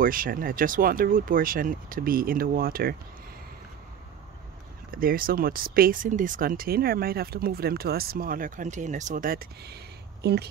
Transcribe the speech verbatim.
portion. I just want the root portion to be in the water. But there's so much space in this container, I might have to move them to a smaller container so that in case